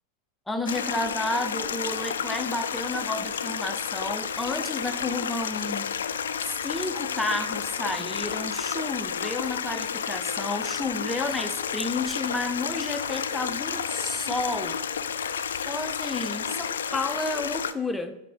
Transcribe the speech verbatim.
Ano retrasado, o Leclerc bateu na volta de formação. Antes da curva um, cinco carros saíram, choveu na qualificação, choveu na sprint, mas no G P tava um sol. Então, assim, São Paulo é loucura.